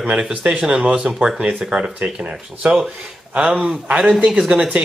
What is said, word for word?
manifestation, and most importantly, it's a card of taking action. So um, I don't think it's going to take